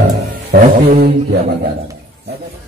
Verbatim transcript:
Oke, silakan.